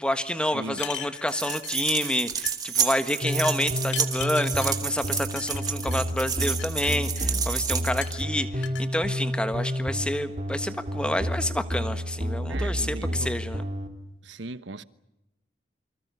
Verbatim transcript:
Pô, acho que não, vai fazer umas modificações no time, tipo, vai ver quem realmente tá jogando, então vai começar a prestar atenção no, no Campeonato Brasileiro também, pra ver se tem um cara aqui. Então, enfim, cara, eu acho que vai ser, vai ser bacana, vai, vai ser bacana, acho que sim, vamos torcer pra que seja, né? Sim, com certeza.